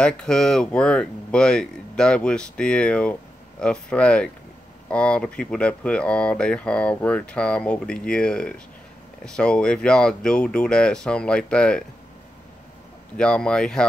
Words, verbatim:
That could work, but that would still affect all the people that put all their hard work time over the years. So if y'all do do that, something like that, y'all might have